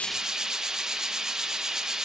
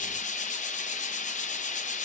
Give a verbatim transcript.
(no speech)